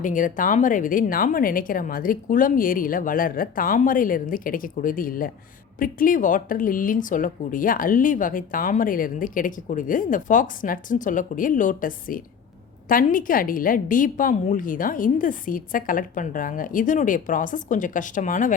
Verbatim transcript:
அப்படிங்கிற தாமரை விதை நாம் நினைக்கிற மாதிரி குளம் ஏரியில் வளர்கிற தாமரையிலேருந்து கிடைக்கக்கூடியது இல்லை. ப்ரிக்லி வாட்டர் லில்லின்னு சொல்லக்கூடிய அல்லி வகை தாமரையிலேருந்து கிடைக்கக்கூடியது இந்த ஃபாக்ஸ் நட்ஸ்ன்னு சொல்லக்கூடிய லோட்டஸ் சீட். தண்ணிக்கு அடியில் டீப்பாக மூழ்கி தான் இந்த சீட்ஸை கலெக்ட் பண்ணுறாங்க. இதனுடைய ப்ராசஸ் கொஞ்சம் கஷ்டமான